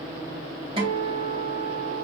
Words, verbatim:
(no speech)